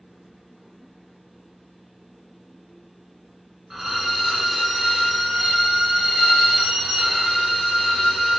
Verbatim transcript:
(no speech)